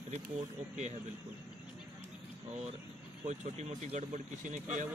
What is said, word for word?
report okay है बिल्कुल, और कोई छोटी मोटी गड़बड़ किसी ने किया